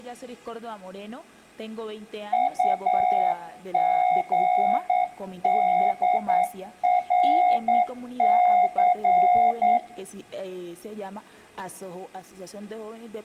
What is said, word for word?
Yaceris Córdoba Moreno, tengo veinte años y hago parte de, la, de, la, de Cojucoma, Comité Juvenil de la Cocomacia, y en mi comunidad hago parte del grupo juvenil que eh, se llama Asojo, Asociación de Jóvenes de